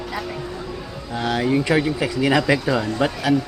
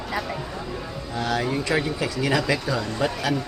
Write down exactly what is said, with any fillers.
Na-apektuhan. Uh, yung charging flex hindi na-apektuhan. But an